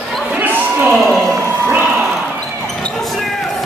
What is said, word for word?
Crystal Fry.